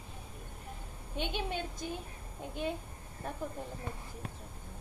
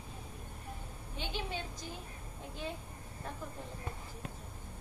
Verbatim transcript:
ಹೇಗೆ ಮಿರ್ಚಿ ಹೇಗೆ दाखवतेला मिरची